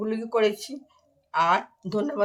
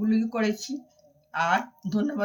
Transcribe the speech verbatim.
উপলব্ধি করেছি। আর ধন্যবাদ।